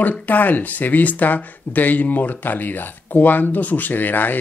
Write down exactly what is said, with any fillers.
mortal se vista de inmortalidad. ¿Cuándo sucederá esto?